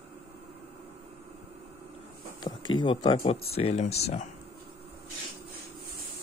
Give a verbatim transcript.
Так, и вот так вот целимся.